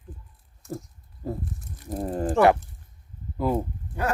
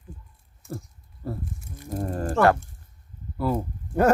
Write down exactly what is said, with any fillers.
เออครับโอ้